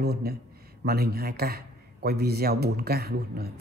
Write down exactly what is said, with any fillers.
luôn nhé, màn hình hai K, quay video bốn K luôn.